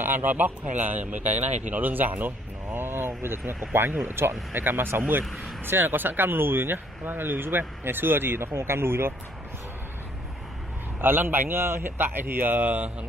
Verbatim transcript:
Android Box hay là mấy cái này thì nó đơn giản thôi. Nó bây giờ chúng ta có quá nhiều lựa chọn. Hay cam ba sáu mươi. Xe này có sẵn cam lùi rồi nhá. Các bác lưu giúp em. Ngày xưa thì nó không có cam lùi thôi. À, lăn bánh uh, hiện tại thì uh,